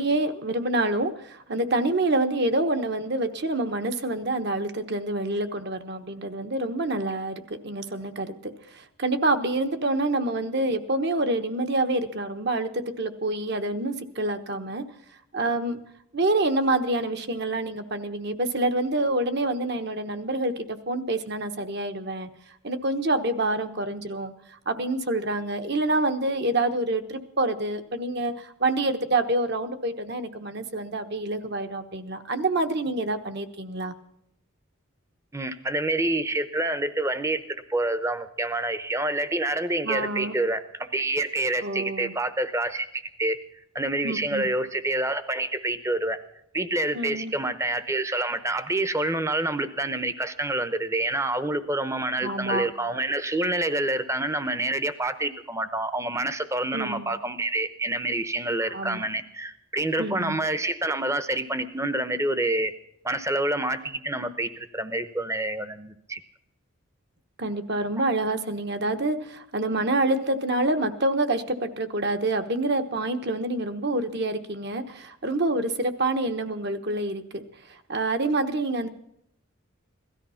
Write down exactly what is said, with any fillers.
விரும்பினாலும், அந்த தனிமையில வந்து ஏதோ ஒண்ண வந்து வச்சு நம்ம மனச வந்து அந்த அழுத்தத்துலேருந்து வெளியில கொண்டு வரணும் அப்படின்றது வந்து ரொம்ப நல்லா இருக்கு, நீங்க சொன்ன கருத்து. கண்டிப்பா அப்படி இருந்துட்டோம்னா, நம்ம வந்து எப்பவுமே ஒரு நிம்மதியாவே இருக்கலாம். ரொம்ப அழுத்தத்துக்குள்ள போயி, அத இன்னும் சிக்கலாக்காம. அம் வேற என்ன மாதிரியான விஷயங்கள்லாம் நீங்க பண்ணுவீங்க? இப்ப சிலர் வந்து உடனே வந்து நான் என்னோட நண்பர்கள் கிட்ட ஃபோன் பேசினா நான் சரியாயிடுவேன். எனக்கு கொஞ்சம் அப்படியே பாரம் குறைஞ்சிரும் அப்படின்னு சொல்றாங்க. இல்லன்னா வந்து ஏதாவது ஒரு ட்ரிப் போறது. இப்ப நீங்க வண்டி எடுத்துட்டு அப்படியே ஒரு ரவுண்டு போயிட்டு வந்தா எனக்கு மனசு வந்து அப்படியே இலகுவாயிடும் அப்படின்லாம். அந்த மாதிரி நீங்க ஏதாவது பண்ணியிருக்கீங்களா? ம். அந்த மாரி விஷயத்துல வந்துட்டு வண்டி எடுத்துட்டு போறது தான் முக்கியமான விஷயம். இல்லாட்டி நடந்து ஆ. எங்கேயாவது போயிட்டு வருவேன். அப்படியே இயற்கைய ஓ! ரசிச்சுக்கிட்டு, காத்த சுவாசிச்சுக்கிட்டு, அந்த மாரி ம், விஷயங்கள ம். யோசிச்சுட்டு ஏதாவது பண்ணிட்டு போயிட்டு வருவேன். வீட்ல எதுவும் பேசிக்க ம். மாட்டேன். யார்ட்டயும் எதுவும் சொல்ல மாட்டேன். அப்படியே சொல்லணும்னாலும் நம்மளுக்கு தான் இந்த மாரி கஷ்டங்கள் வந்துருது. ஏன்னா, அவங்களுக்கும் ரொம்ப மன ஆமா. அழுத்தங்கள் இருக்கும். அவங்க என்ன சூழ்நிலைகள்ல இருக்காங்கன்னு நம்ம நேரடியா பார்த்துட்டு இருக்க மாட்டோம். அவங்க மனச தொறந்து நம்ம ம். பார்க்க முடியாது. என்ன மாரி விஷயங்கள்ல ஆமா. இருக்காங்கன்னு. அப்படின்றப்போ ம். நம்ம விஷயத்த நம்ம தான் சரி பண்ணிக்கணுன்ற மாரி ஒரு மனசளவுல மாத்திக்கிட்டு நம்ம போயிட்டு இருக்கிற மாரி சூழ்நிலைகள் வந்துருச்சு. கண்டிப்பா. ரொம்ப அழகா சொன்னீங்க. அதாவது அந்த மன அழுத்தத்தினால மத்தவங்க கஷ்டப்பட்டுறக்கூடாது அப்படிங்கிற பாயிண்ட்ல வந்து நீங்க ரொம்ப உறுதியா இருக்கீங்க. ரொம்ப ஒரு சிறப்பான எண்ணம் உங்களுக்குள்ள இருக்கு. அ அதே மாதிரி நீங்க